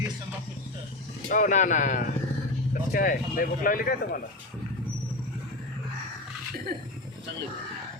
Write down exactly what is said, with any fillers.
हो ना ना कसं काय भूक लागली काय तुम्हाला? चांगली